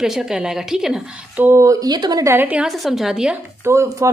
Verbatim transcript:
Pressure कहलाएगा, ठीक है ना। तो ये तो मैंने डायरेक्ट यहाँ से समझा दिया। तो